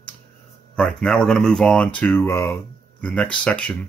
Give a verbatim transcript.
All right, now we're going to move on to uh, the next section